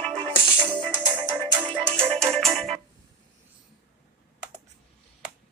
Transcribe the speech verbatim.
(no speech)